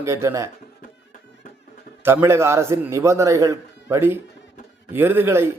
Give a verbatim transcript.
கேட்டன. தமிழக அரசின் நிபந்தனைகள் படி எருதுகளை